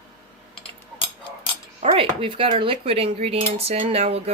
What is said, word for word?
Alright, we've got our liquid ingredients in. Now we'll go